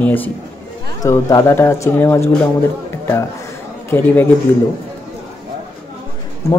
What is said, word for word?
নিয়েছি। তো দাদাটা চিংড়ি মাছগুলো আমাদের একটা ক্যারি ব্যাগে দিল।